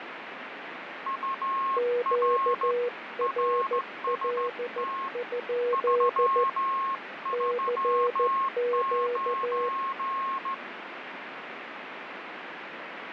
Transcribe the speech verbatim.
(no speech)